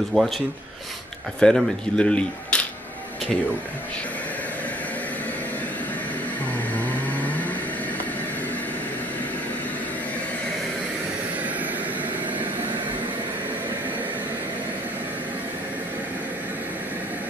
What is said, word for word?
was watching, I fed him and he literally K O'd.